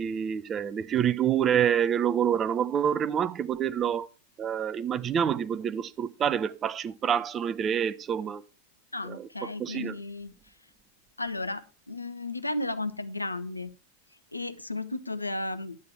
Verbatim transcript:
cioè, le fioriture che lo colorano, ma vorremmo anche poterlo, eh, immaginiamo di poterlo sfruttare per farci un pranzo noi tre, insomma, Ah, eh, ok, qualcosina. quindi allora, mh, dipende da quanto è grande e soprattutto da,